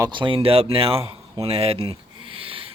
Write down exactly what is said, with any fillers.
All cleaned up now. Went ahead and